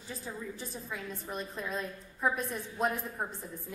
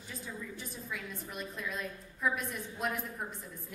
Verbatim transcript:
Just to, re just to frame this really clearly, purpose is, what is the purpose of this